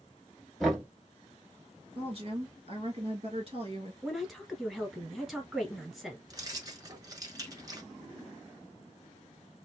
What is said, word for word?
Well, Jim, I reckon I'd better tell you. If... When I talk of your helping me, I talk great nonsense.